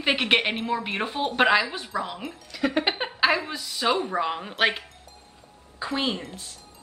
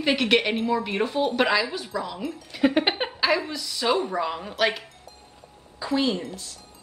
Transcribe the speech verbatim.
they could get any more beautiful, but I was wrong. I was so wrong. Like, queens.